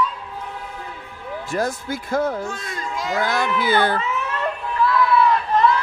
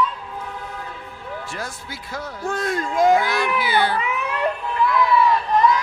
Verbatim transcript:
Just because we're out here